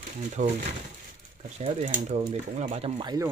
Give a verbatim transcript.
Hàng thường cặp xéo thì hàng thường thì cũng là ba trăm bảy mươi luôn.